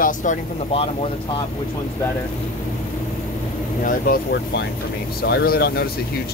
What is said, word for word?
Uh, starting from the bottom or the top, which one's better? You know, they both work fine for me, so I really don't notice a huge